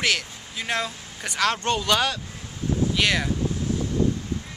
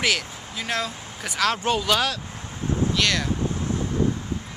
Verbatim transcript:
it, you know, because I roll up, yeah.